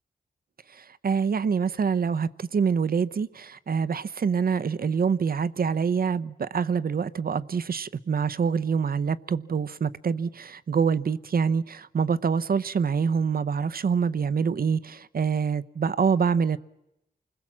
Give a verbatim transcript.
آآ يعني مثلًا لو هابتدي من ولادي، آآ باحس إن أنا ال اليوم بيعدّي عليّا بأغلب الوقت باقضّيه في الش مع شغلي ومع اللابتوب وفي مكتبي جوّه البيت يعني، ما باتواصلش معاهم، ما باعرفش هُم بيعملوا إيه، آآ ب آه باعمل